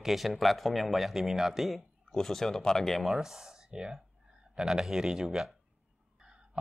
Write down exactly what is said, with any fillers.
application platform yang banyak diminati, khususnya untuk para gamers, ya. Dan ada Hiri juga.